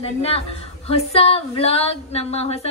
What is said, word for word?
ನನ್ನ ಹೊಸ ವ್ಲಾಗ್ ನಮ್ಮ ಹೊಸ